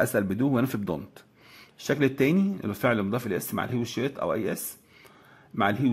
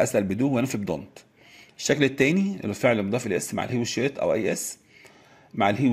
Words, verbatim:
اسال بدو ونفي بدونت. الشكل الثاني اللي هو فعل مضاف الى اس مع الهي والشي ات او اي اس مع الهي